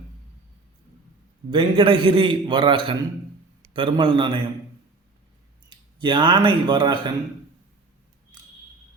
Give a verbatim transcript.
வெங்கடகிரி வராகன் பெருமாள் நாணயம், யானை வராகன்,